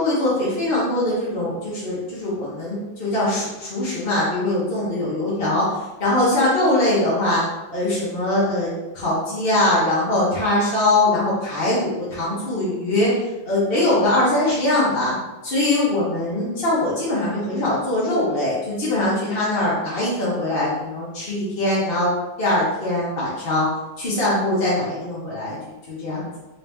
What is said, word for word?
会做给非常多的这种，就是就是我们就叫熟熟食嘛，比如有粽子有油条，然后像肉类的话，呃什么呃烤鸡啊，然后叉烧，然后排骨、糖醋鱼，呃得有个二三十样吧。所以我们像我基本上就很少做肉类，就基本上去他那儿拿一顿回来，可能吃一天，然后第二天晚上去散步再拿一顿回来，就就这样子。